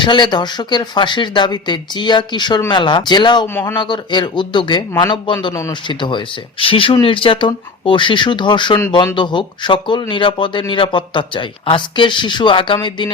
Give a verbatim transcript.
সালে ধর্ষকের ফাঁসির দাবিতে জিয়া কিশোর মেলা জেলা ও মহানগর এর উদ্যোগে মানববন্ধন অনুষ্ঠিত হয়েছে। শিশু নির্যাতন ও শিশু ধর্ষণ বন্ধ হোক, সকল নিরাপদে নিরাপত্তা চাই। আজকের শিশু আগামী দিনে